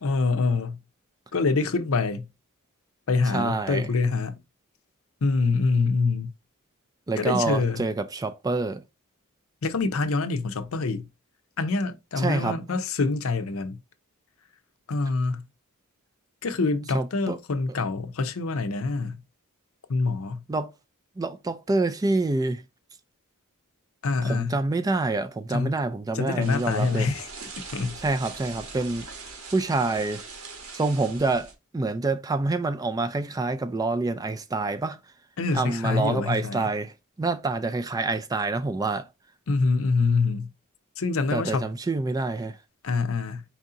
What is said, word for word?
เออเออก็เลยได้ขึ้นไปไปหาใช่ดอกเตอร์กุเลฮะอืมอืมอืมแล้วก็ก็ได้เจอเจอกับชอปเปอร์แล้วก็มีพาร์ทย้อนอดีตของชอปเปอร์อีกอันเนี้ยจำได้ว่าใช่ครับน่าซึ้งใจเหมือนกันเออก็คือด็อกเตอร์ชอปเปอร์คนเก่าเขาชื่อว่าอะไรนะคุณหมอด็อกด็อกด็อกเตอร์ที่อ่าอ่าผมจำไม่ได้อะผมจำจไม่ได้ผมำจำไม่ได้อันนี้จำได้แต่หน้าตาใช่ไหม ยอมรับเลย ใช่ครับใช่ครับเป็นผู้ชายทรงผมจะเหมือนจะทำให้มันออกมาคล้ายๆกับล้อเลียนไอน์สไตน์ปะเออคทำมาล้อล้ายๆอยู่คกับไอน์สไตล้ายน์หน้าตาจะคล้ายๆไอน์สไตน์นะผมว่าๆอือหืออือหืออือหือซึ่งจำได้แต่ว่าช็อปแต่จำชื่อไม่ได้แฮะอ่าอ่า